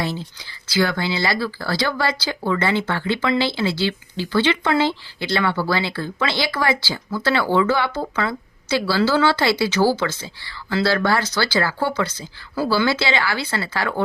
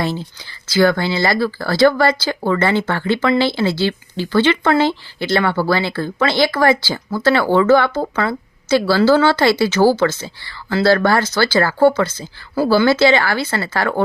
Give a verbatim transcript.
ભાઈને જીવાભાઈને લાગ્યું કે અજબ વાત છે, ઓરડાની પાઘડી પણ નહીં અને ડિપોઝિટ પણ નહીં. એટલામાં ભગવાને કહ્યું, પણ એક વાત છે, હું તને ઓરડો આપું પણ તે ગંદો ન થાય તે જોવું પડશે, અંદર બહાર સ્વચ્છ રાખવો પડશે. હું ગમે ત્યારે આવીશ અને તારો